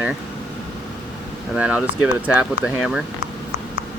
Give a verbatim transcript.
And then I'll just give it a tap with the hammer.